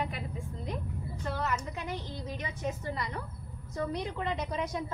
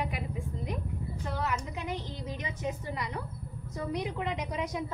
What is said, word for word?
కనిపిస్తుంది. సో అందుకనే ఈ వీడియో చేస్తున్నాను. సో మీరు కూడా డెకరేషన్